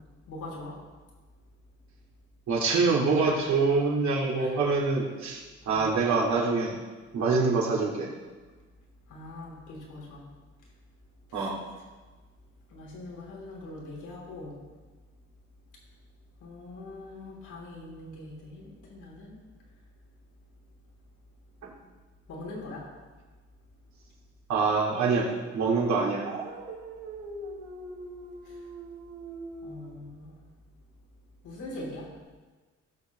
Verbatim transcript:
뭐가 좋아? 와, 채영 뭐가 좋냐고 하면은, 아, 내가 나중에 맛있는 거 사줄게. 아, 오케이, 좋아, 좋아. 어, 맛있는 거 사주는 걸로 내기하고, 어, 방에 있는 게 이제 힌트면은, 먹는 거야? 아, 아니야. 먹는 거 아니야. 어, 무슨 색이야?